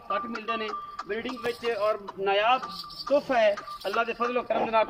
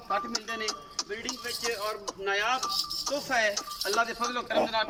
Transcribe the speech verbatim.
ਕੱਟ ਮਿਲਦੇ ਨੇ ਬਿਲਡਿੰਗ ਵਿੱਚ ਔਰ ਨਾयाब ਤੋਹਫਾ ਹੈ ਅੱਲਾ ਦੇ ਫਜ਼ਲ ਕਰਮ ਦੇ ਨਾਲ